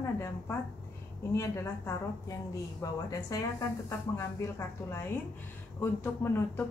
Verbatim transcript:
Ada empat, ini adalah tarot yang di bawah, dan saya akan tetap mengambil kartu lain untuk menutup